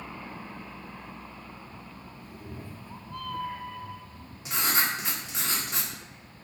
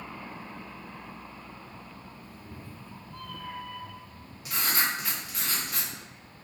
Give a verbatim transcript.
(no speech)